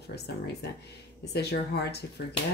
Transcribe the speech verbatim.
for some reason. It says you're hard to forget.